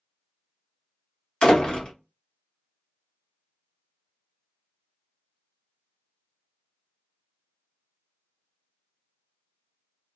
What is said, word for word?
(no speech)